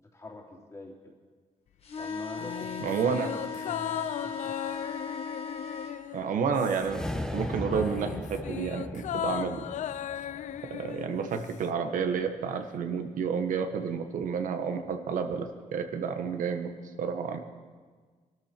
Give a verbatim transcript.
بتتحرك ازاي كده؟ عموما عموما يعني ممكن قريب منك في الحتة دي، يعني كنت بعمل آه، يعني بفكك العربية اللي هي بتاع عارف الريموت دي، وأقوم جاي واخد الموتور منها، وأقوم حاطط عليها بلاستيكية كده، أقوم جاي مكسرها